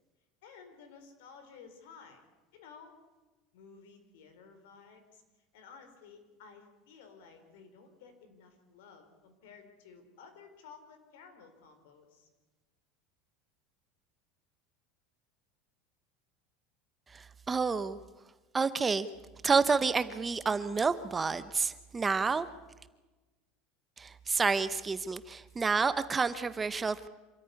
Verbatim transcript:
And the nostalgia is high. You know, movie theater vibes. And honestly, I feel like they don't get enough love compared to other chocolate caramel combos. Oh, okay. Totally agree on milk buds. Now, sorry, excuse me. Now, a controversial